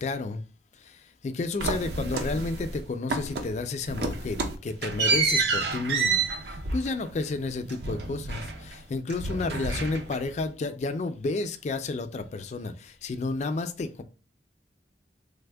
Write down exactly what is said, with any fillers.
Claro. ¿Y qué sucede cuando realmente te conoces y te das ese amor que, que te mereces por ti mismo? Pues ya no caes en ese tipo de cosas. Incluso una relación en pareja ya, ya no ves qué hace la otra persona, sino nada más te